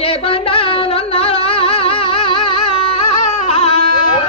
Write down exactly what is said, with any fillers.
ఏ బండారన్నారా